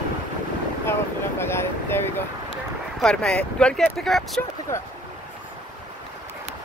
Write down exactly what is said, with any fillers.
Oh, enough, I got it. There we go. Part of my head. You want to get pick her up? Sure, pick her up.